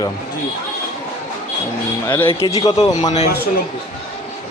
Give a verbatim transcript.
জি KG কত মানে? পাঁচশো নব্বই।